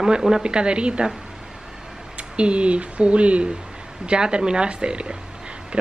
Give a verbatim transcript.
una picaderita y full ya terminar la serie.